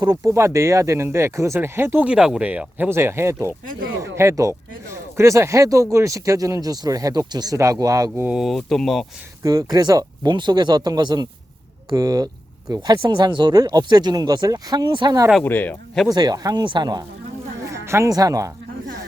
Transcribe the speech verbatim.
앞으로 뽑아내야 되는데 그것을 해독이라고 그래요. 해보세요. 해독. 해독. 해독. 해독. 그래서 해독을 시켜주는 주스를 해독 주스라고 하고 또 뭐 그 그래서 몸속에서 어떤 것은 그, 그 활성산소를 없애주는 것을 항산화라고 그래요. 해보세요. 항산화. 항산화. 항산화.